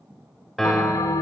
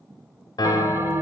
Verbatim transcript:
(no speech)